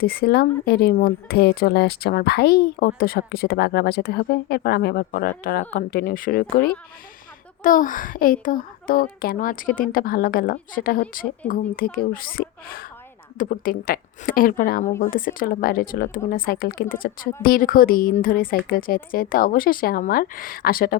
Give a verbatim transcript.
করতেছিলাম, এরই মধ্যে চলে আসছে আমার ভাই। ওর তো সব কিছুতে বাগড়া বাজাতে হবে। এরপর আমি আবার পড়াটা কন্টিনিউ শুরু করি। তো এই তো তো কেন আজকে দিনটা ভালো গেল সেটা হচ্ছে ঘুম থেকে উঠছি দুপুর তিনটায়। এরপরে আম্মু বলতেছে চলো বাইরে চলো, তুমি না সাইকেল কিনতে চাচ্ছ। দীর্ঘদিন ধরে সাইকেল চাইতে চাইতে অবশেষে আমার আশাটা